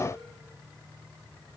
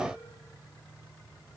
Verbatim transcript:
(no speech)